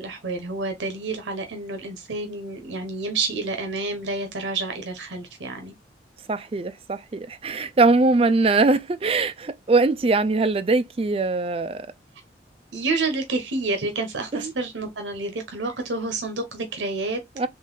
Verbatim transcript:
الأحوال هو دليل على إنه الإنسان يعني يمشي إلى أمام لا يتراجع إلى الخلف يعني. صحيح، صحيح. عمومًا وأنتِ يعني هل لديكِ يوجد الكثير، لكن سأختصر نظرًا لضيق الوقت، وهو صندوق ذكريات